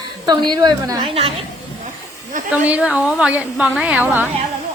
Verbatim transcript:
ตรงนี้ด้วยป่ะนะตรงนี้ด้วยอ๋อบอกบอกน้าแอลเหรอ